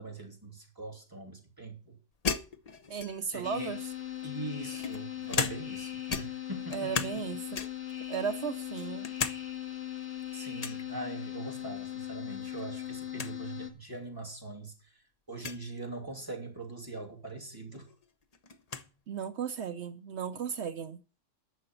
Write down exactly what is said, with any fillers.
mas eles não se gostam ao mesmo tempo. Enemies to Lovers? Isso, é bem isso. Era bem isso. Era fofinho. Sim, ai, eu gostava, sinceramente. Eu acho que esse período de, de animações hoje em dia não conseguem produzir algo parecido. Não conseguem, não conseguem.